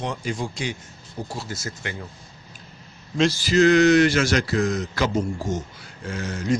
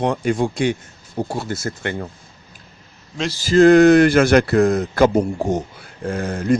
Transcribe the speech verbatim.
évoqués au cours de cette réunion? Monsieur Jean-Jacques Kabongo, euh,